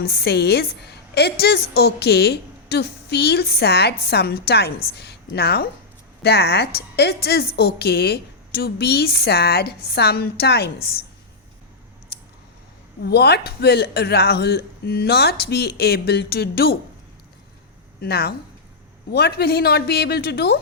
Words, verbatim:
says, it is okay to feel sad sometimes. Now, that it is okay to be sad sometimes. What will Rahul not be able to do? Now, what will he not be able to do?